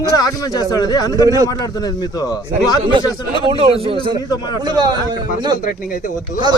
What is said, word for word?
Argument చేస్తాడు అది, అందుకని నేను మాట్లాడుతున్నది మీతో. ఆర్గ్యుమెంట్ చేస్తాడు నీతో మాట్లాడుతున్నాను. అయితే వద్దు.